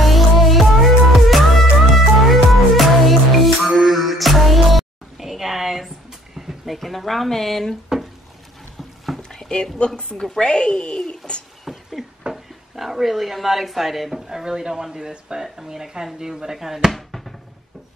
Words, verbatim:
Hey guys, making the ramen. It looks great. Not really, I'm not excited. I really don't want to do this, but I mean I kind of do, but I kind of don't.